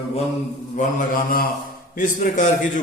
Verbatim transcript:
one one लगाना, इस प्रकार की जो